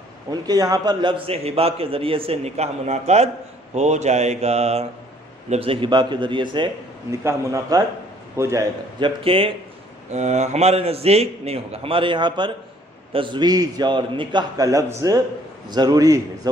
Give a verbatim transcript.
उनके यहाँ पर लफ्ज़ हिबा के ज़रिए से निकाह मुनाक़द हो जाएगा, लफ्ज़ हिबा के ज़रिए से निकाह मुनाक़द हो जाएगा, जबकि हमारे नज़दीक नहीं होगा। हमारे यहाँ पर तज़वीज और निकाह का लफ्ज़ ज़रूरी है।